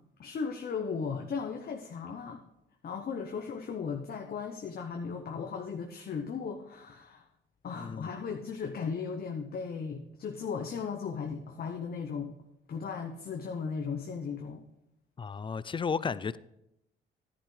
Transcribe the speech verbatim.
是不是我占有欲太强啊？然后或者说是不是我在关系上还没有把握好自己的尺度啊？我还嗯。会就是感觉有点被就自我陷入到自我怀疑怀疑的那种不断自证的那种陷阱中。哦，其实我感觉